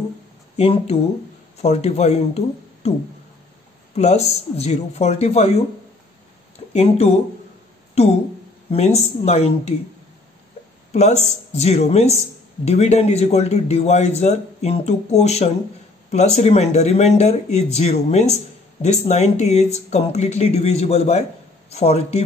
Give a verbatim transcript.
into forty-five into two plus zero. forty-five into two means ninety plus zero means dividend is equal to divisor into quotient plus remainder. Remainder is zero means this ninety is completely divisible by forty.